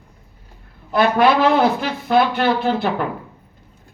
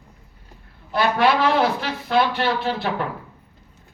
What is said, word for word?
ఆ ప్రాబ్లం వస్తే సాల్వ్ చేయొచ్చు అని చెప్పండి.